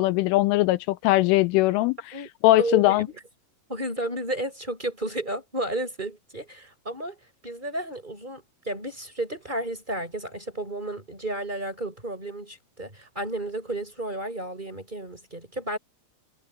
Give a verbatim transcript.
olabilir. Onları da çok tercih ediyorum. O açıdan Doğruymuş. O yüzden bize et çok yapılıyor maalesef ki. Ama bizde de hani uzun ya bir süredir perhiste herkes. İşte babamın ciğerle alakalı problemi çıktı. Annemde de kolesterol var. Yağlı yemek yememesi gerekiyor. Ben